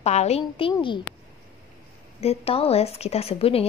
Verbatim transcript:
paling tinggi. The tallest kita sebut dengan